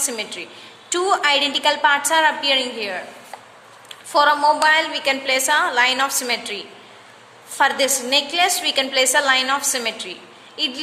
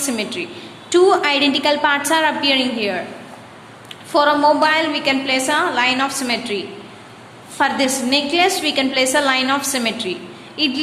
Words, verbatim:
symmetry. Two identical parts are appearing here. For a mobile, we can place a line of symmetry. For this necklace, we can place a line of symmetry. It